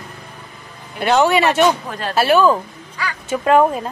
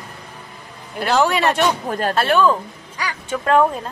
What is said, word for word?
रहोगे ना चुप? हेलो, चुप रहोगे ना?